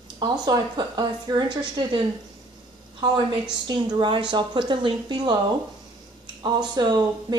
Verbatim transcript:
Also, I put, uh, if you're interested in how I make steamed rice, I'll put the link below. Also,